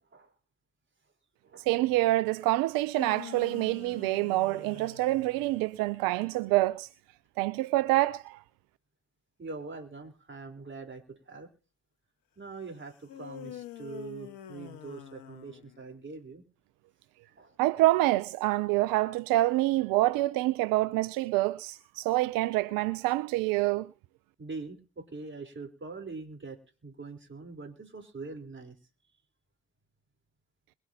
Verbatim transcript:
Same here, this conversation actually made me way more interested in reading different kinds of books. Thank you for that. You're welcome. I'm glad I could help. Now you have to promise to read those recommendations I gave you. I promise, and you have to tell me what you think about mystery books so I can recommend some to you. Deal. Okay, I should probably get going soon, but this was really nice.